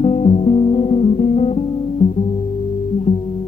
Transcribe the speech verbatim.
(no speech)